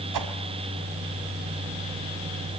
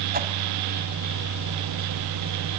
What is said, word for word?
(no speech)